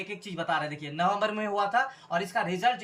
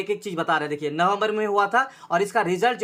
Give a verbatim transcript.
एक एक चीज बता रहे हैं। देखिए नवंबर में हुआ था और इसका रिजल्ट